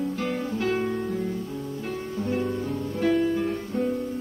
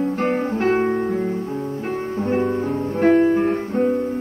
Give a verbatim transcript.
(no speech)